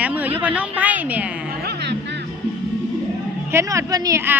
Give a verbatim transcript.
แม่มืออยู่พนมไพรแม่เห็นวัดวันนี้อา